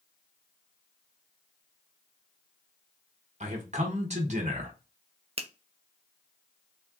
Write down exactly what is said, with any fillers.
I have come to dinner.